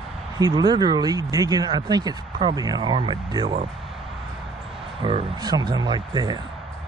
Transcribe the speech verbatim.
He literally digging, I think it's probably an armadillo or something like that.